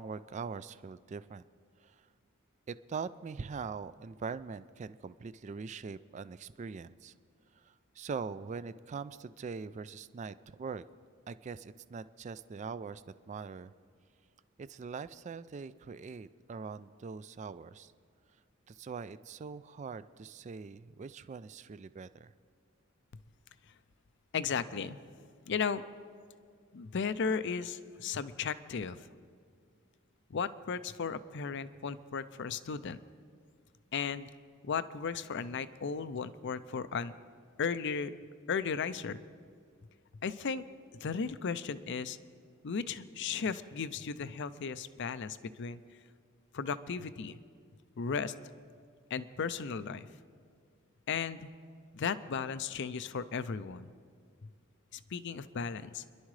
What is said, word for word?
Work hours feel different. It taught me how environment can completely reshape an experience. So, when it comes to day versus night work, I guess it's not just the hours that matter, it's the lifestyle they create around those hours. That's why it's so hard to say which one is really better. Exactly. You know, better is subjective. What works for a parent won't work for a student, and what works for a night owl won't work for an early early riser. I think the real question is which shift gives you the healthiest balance between productivity, rest, and personal life. And that balance changes for everyone. Speaking of balance,